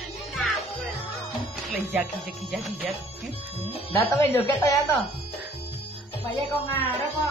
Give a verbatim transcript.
Kijak kijak kijak kijak. Dah to men joget to ya to. Supaya kok ngarep kok.